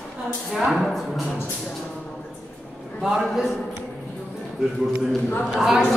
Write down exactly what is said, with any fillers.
Ja? Waren dus? Dus